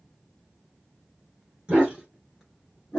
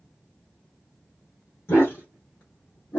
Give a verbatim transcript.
(no speech)